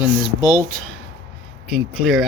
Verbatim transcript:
When this bolt can clear